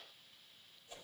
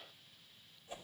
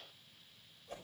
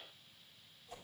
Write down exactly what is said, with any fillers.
(no speech)